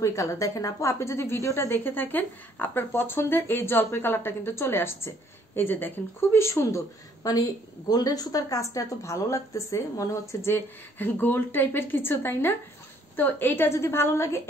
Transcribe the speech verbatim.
জলপাই কালার দেখেন আপু, আপনি যদি ভিডিওটা দেখে থাকেন আপনার পছন্দের এই জলপাই কালারটা কিন্তু চলে আসছে। এই যে দেখেন খুবই সুন্দর, মানে গোল্ডেন সুতার কাজটা এত ভালো লাগতেছে, মনে হচ্ছে যে গোল্ড টাইপের কিছু, তাই না? তো এইটা যদি ভালো লাগে